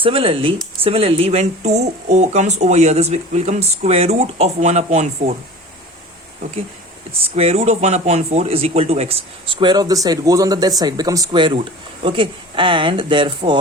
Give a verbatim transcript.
Similarly, similarly, when two comes over here, this will become square root of one upon four. Okay, it's square root of one upon four is equal to x. Square of this side goes on the that side, becomes square root. Okay, and therefore